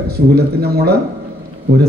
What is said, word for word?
ശൂലത്തിൻ്റെ മുള ഒരു